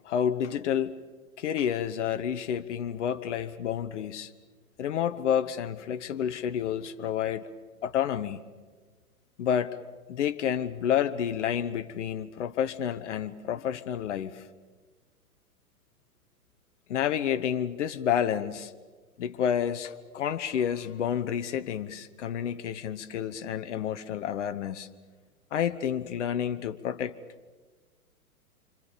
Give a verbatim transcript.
how digital careers are reshaping work life boundaries. Remote works and flexible schedules provide autonomy, but they can blur the line between professional and professional life. Navigating this balance requires conscious boundary settings, communication skills, and emotional awareness. I think learning to protect